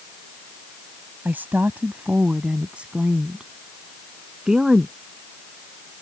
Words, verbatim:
I started forward and exclaimed, "Dylan!"